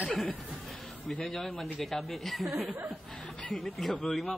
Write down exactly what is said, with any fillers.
Biasanya cuma cuma tiga cabai. Ini tiga puluh lima